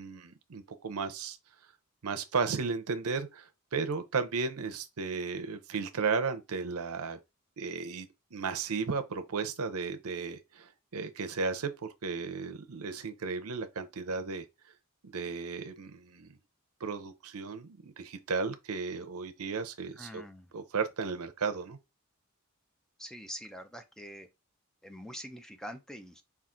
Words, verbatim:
mm, un poco más más fácil de entender, pero también, este, filtrar ante la, eh, masiva propuesta de de, eh, que se hace, porque es increíble la cantidad de de, mm, producción digital que hoy día se se of Mm. oferta en el mercado, ¿no? Sí, sí, la verdad es que es muy significante y